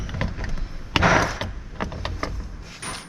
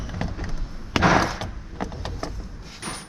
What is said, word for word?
(no speech)